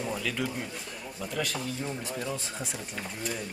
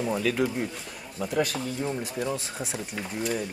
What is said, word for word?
Les deux buts. ما تراش اليوم الاسبيرونس خسرت الديوال